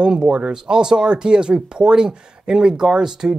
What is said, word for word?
borders. Also, R T is reporting in regards to